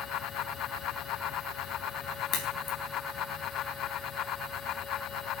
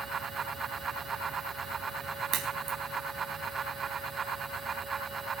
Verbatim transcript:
(no speech)